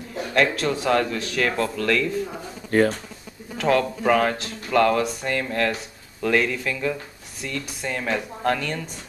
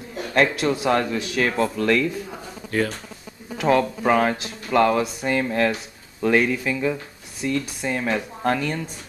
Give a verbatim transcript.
Actual size with shape of leaf. Yeah. Top branch, flowers same as ladyfinger. Seed same as onions.